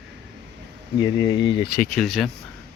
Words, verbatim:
Geriye iyice çekileceğim.